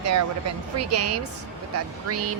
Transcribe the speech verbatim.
There would have been free games with that green